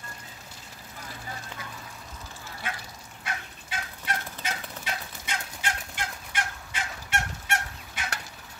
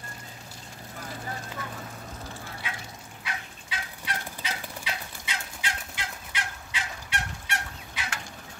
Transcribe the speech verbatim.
(no speech)